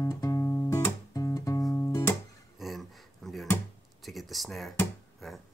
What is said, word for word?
and I'm doing it to get the snare, right?